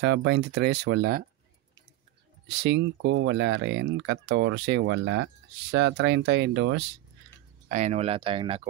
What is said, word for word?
Sa twenty-tres, wala. cinco, wala rin. fourteen, wala. Sa thirty-two, ayan, wala tayong nakuha.